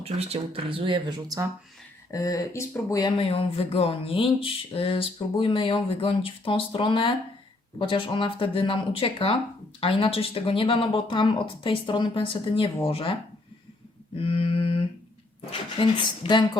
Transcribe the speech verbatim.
oczywiście utylizuje, wyrzuca i spróbujemy ją wygonić. Spróbujmy ją wygonić w tą stronę, chociaż ona wtedy nam ucieka, a inaczej się tego nie da, no bo tam od tej strony pensety nie włożę. Hmm. Więc denko